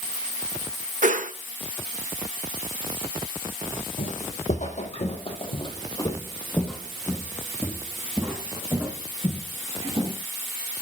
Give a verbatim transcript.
(no speech)